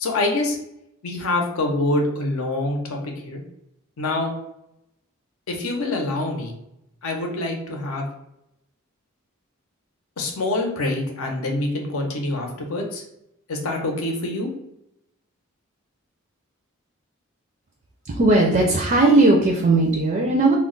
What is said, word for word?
So I guess we have covered a long topic here. Now, if you will allow me, I would like to have a small break and then we can continue afterwards. Is that okay for you? Well, that's highly okay for me, dear. And I would